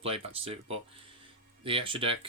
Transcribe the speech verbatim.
playback to it, but the extra deck